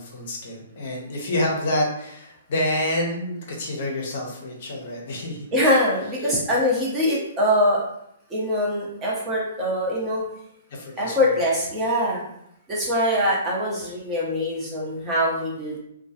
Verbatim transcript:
full skin. And if you have that, then consider yourself rich already. Yeah, because ano, he do it uh, in an effort, uh, you know, Effortless way. effortless. Yeah, that's why I, I was really amazed on how he did